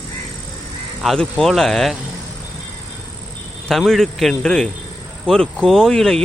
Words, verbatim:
அதுபோல தமிழுக்கென்று ஒரு கோயிலையும்